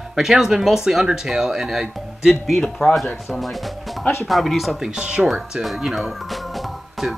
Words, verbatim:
My channel's been mostly Undertale, and I did beat a project, so I'm like, I should probably do something short to, you know, to